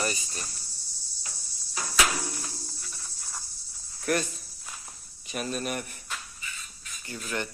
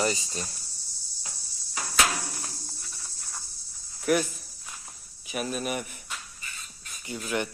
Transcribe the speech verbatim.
istiyor. Kız kendine hep gübre